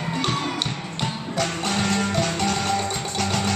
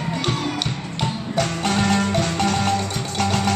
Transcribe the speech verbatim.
(no speech)